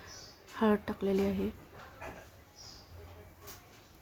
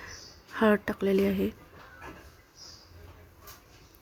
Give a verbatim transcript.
हळद टाकलेली आहे.